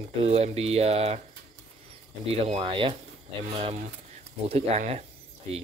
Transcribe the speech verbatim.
Trưa em đi uh, em đi ra ngoài á, em uh, mua thức ăn á, thì